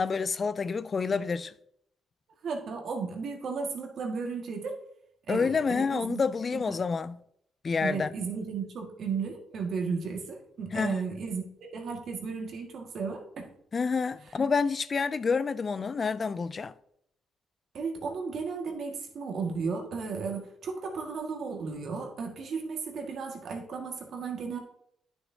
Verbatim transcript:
Böyle salata gibi koyulabilir. O büyük olasılıkla börülcedir. Öyle Eee, mi? hani Onu da İzmir bulayım o zaman bir Evet, yerden. İzmir'in çok ünlü e, börülcesi. Heh. Eee, İzmir'de de herkes börülceyi çok sever. Hı hı. Ama ben hiçbir yerde görmedim onu. Nereden bulacağım? Evet, onun genelde mevsimi oluyor. Eee, çok da pahalı oluyor. Eee, pişirmesi de birazcık ayıklaması falan genelde